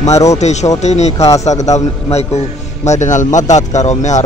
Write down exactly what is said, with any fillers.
मैं रोटी शोटी नहीं खा सकता, मैं को मेरे नाल मदद करो। मैं